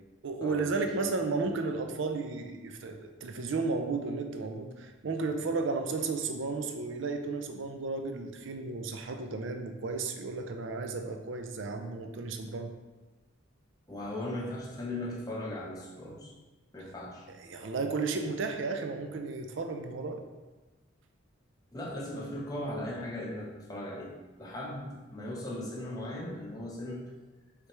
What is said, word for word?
و- ولذلك مثلا ما ممكن الأطفال ي- يفت... التلفزيون موجود والنت موجود، ممكن يتفرج على مسلسل سوبرانوس ويلاقي توني سوبرانو ده راجل تخين وصحته تمام وكويس، يقول لك أنا عايز أبقى كويس زي عمه توني سوبرانو. وهو ما ينفعش تخلي ابنك يتفرج على السوبرانوس، ما ينفعش. يا الله، كل شيء متاح يا أخي، ما ممكن يتفرج من ورايا. لا، لازم يبقى في رقابة على أي حاجة ابنك بيتفرج عليها لحد ما يوصل لسن معين، إن هو سن